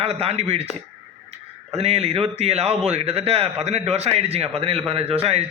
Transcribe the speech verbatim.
அதனால் தாண்டி போயிடுச்சு. பதினேழு இருபத்தி ஏழு ஆக போகுது, கிட்டத்தட்ட பதினெட்டு வருஷம் ஆகிடுச்சிங்க. பதினேழு பதினெட்டு வருஷம் ஆகிடுச்சு.